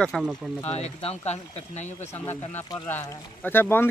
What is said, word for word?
का सामना करना हाँ, एकदम कठिनाइयों का सामना करना पड़ रहा है। अच्छा, बंद